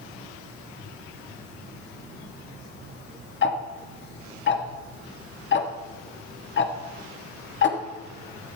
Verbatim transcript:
(no speech)